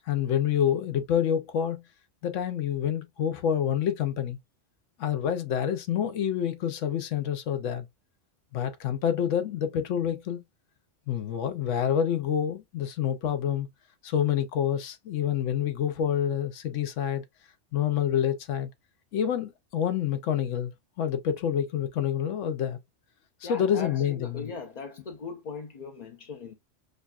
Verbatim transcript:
And when you repair your car, the time you will go for only company. Otherwise, there is no E V vehicle service centers or there. But compared to that, the petrol vehicle, wh- wherever you go, there's no problem. So many cars, even when we go for the city side, normal village side, even one mechanical or the petrol vehicle mechanical all there. So Yeah, that is the that's main the thing. yeah, that's the good point you have mentioned in.